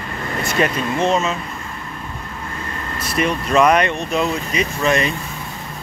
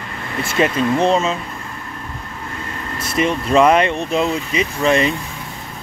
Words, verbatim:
It's getting warmer. It's still dry, although it did rain.